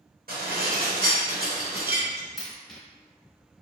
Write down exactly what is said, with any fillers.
(no speech)